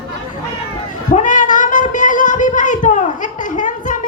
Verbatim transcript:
শোনেন, আমার মেয়ে হলো অবিবাহিত, একটা হ্যান্ডসাম